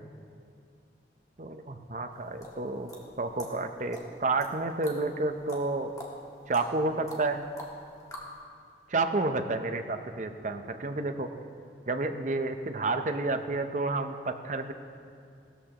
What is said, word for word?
तो हाँ था, तो चौको काटे, काटने से रिलेटेड तो चाकू हो सकता है, चाकू हो सकता है मेरे हिसाब से इसका आंसर, क्योंकि देखो जब ये ये इसकी धार चली जाती है तो हम पत्थर